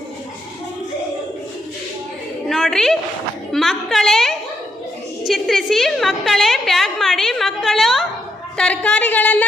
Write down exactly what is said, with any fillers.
ನೋಡ್ರಿ ಮಕ್ಕಳೇ ಚಿತ್ರಿಸಿ, ಮಕ್ಕಳೇ ಪ್ಯಾಕ್ ಮಾಡಿ, ಮಕ್ಕಳು ತರಕಾರಿಗಳನ್ನು